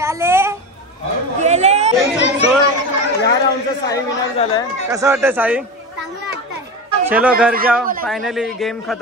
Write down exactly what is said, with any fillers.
गेले या राऊंडचा साई विनर झालाय. कसं वाटतंय साई? चांगलं वाटतंय. चलो घर जाओ. फायनली गेम खतम.